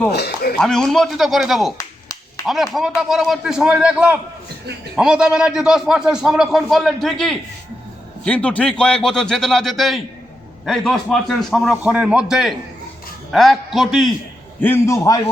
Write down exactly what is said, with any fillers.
আমি উন্মোচিত করে দেব। আমরা ক্ষমতা পরবর্তী সময় দেখলাম মমতা ব্যানার্জি দশ পার্সেন্ট সংরক্ষণ করলেন ঠিকই, কিন্তু ঠিক কয়েক বছর যেতে না যেতেই এই দশ পার্সেন্ট সংরক্ষণের মধ্যে এক কোটি হিন্দু ভাই